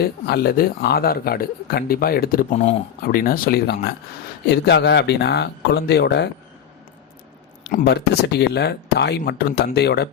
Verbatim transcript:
அல்லது ஆதார் கார்டு கண்டிப்பாக எடுத்துகிட்டு போகணும் அப்படின்னு சொல்லியிருக்காங்க. எதுக்காக அப்படின்னா குழந்தையோட பர்த் சர்டிஃபிகேட்டில் தாய் மற்றும் தந்தையோட